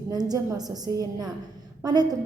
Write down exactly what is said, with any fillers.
ನಂಜಮ್ಮ ಸೊಸೆಯನ್ನು ಮನೆ ತುಂಬ